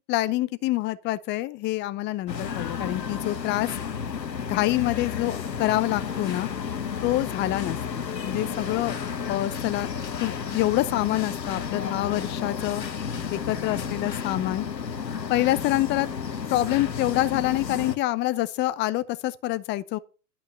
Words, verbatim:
Planning किती महत्वाचं आहे, हे आम्हाला नंतर कळलं. कारण की जो त्रास घाईमध्ये जो करावा लागतो ना, तो झाला नसता. म्हणजे सगळं अ, चला खूप एवढं सामान असतं आपलं दहा वर्षाचं एकत्र असलेलं सामान. पहिल्या स्थलांतरात प्रॉब्लेम तेवढा झाला नाही, कारण की आम्हाला जसं आलो तसंच परत जायचं